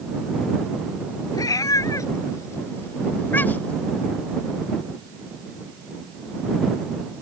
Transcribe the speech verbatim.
(no speech)